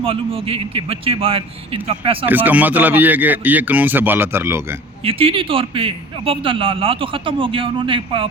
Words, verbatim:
मालूम हो गया इनके बच्चे बाहर, इनका पैसा। इसका मतलब ये है कि ये कानून से बालातर लोग हैं। यकीनी तौर पे अब ला ला तो ख़त्म हो गया, उन्होंने